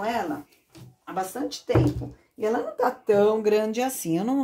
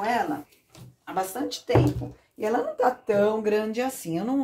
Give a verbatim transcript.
ela há bastante tempo. E ela não tá tão grande assim. Eu não